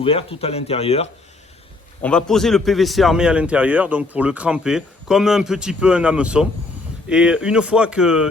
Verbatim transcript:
ouvert tout à l'intérieur. On va poser le P V C armé à l'intérieur, donc pour le cramper, comme un petit peu un hameçon. Et une fois que